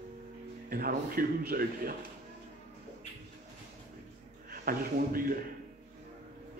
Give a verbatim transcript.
And I don't care who's there, Jeff. I just want to be there.